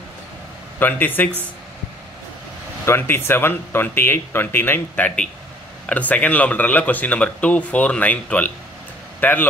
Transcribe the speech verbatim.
twenty-six, twenty-seven, twenty-eight, twenty-nine, thirty. அடுத்து second low மெத்தட்ல question number two, four, nine, twelve. Third low